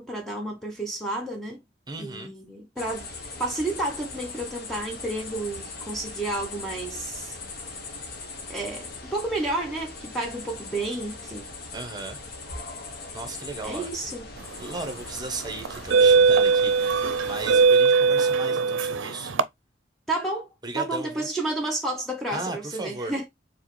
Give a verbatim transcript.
para dar uma aperfeiçoada, né? Uhum. E para facilitar também para eu tentar emprego e conseguir algo mais é, um pouco melhor, né? Que pague um pouco bem, enfim. Uhum. Nossa, que legal, é Laura. Isso. Laura, eu vou precisar sair que tô me chutando aqui, mas depois a gente conversa mais então sobre isso. Tá bom. Obrigadão. Tá bom, depois eu te mando umas fotos da Croácia ah, pra você por favor. ver.